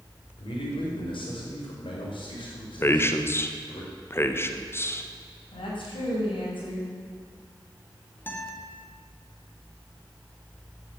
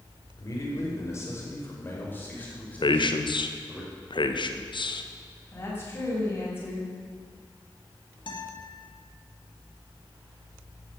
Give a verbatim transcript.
Immediately, the necessity for male ceased to exist. Patience, patience. That's true, he answered.